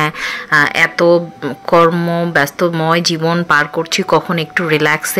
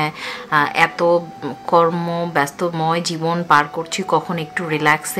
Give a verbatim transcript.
এত কর্ম ব্যস্তময় জীবন পার করছি, কখন একটু রিল্যাক্সে